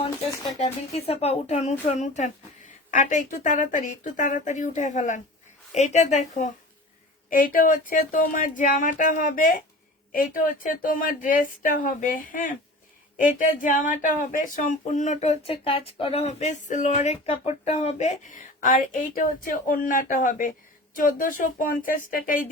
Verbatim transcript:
পঞ্চাশ টাকা। বিলকিস আপা উঠান উঠান উঠান, আটা একটু তাড়াতাড়ি একটু তাড়াতাড়ি উঠায় ফেলান। এইটা দেখো, এইটা হচ্ছে তোমার জামাটা হবে, এইটা হচ্ছে তোমার ড্রেসটা হবে। হ্যাঁ, এটা জামাটা হবে, সম্পূর্ণটা হচ্ছে কাজ করা হবে, সালোয়ারের কাপড়টা হবে, আর এইটা হচ্ছে ওড়নাটা হবে। চোদ্দশো পঞ্চাশ টাকায়